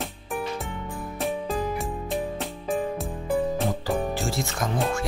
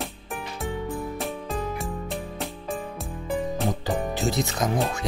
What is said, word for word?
もっと充実感を増